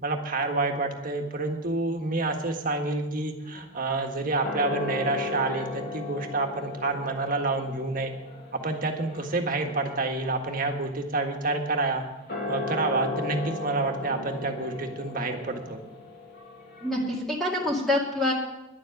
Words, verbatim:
मला फार वाईट वाटतंय. परंतु मी असं सांगेल, की अ, जरी आपल्यावर नैराश्य आले, तर ती गोष्ट आपण फार मनाला लावून घेऊ नये. आपण त्यातून कसे बाहेर पडता येईल, आपण ह्या गोष्टीचा विचार करा अ, करावा, तर नक्कीच मला वाटतंय आपण त्या गोष्टीतून बाहेर पडतो. नक्कीच. एखादं पुस्तक किंवा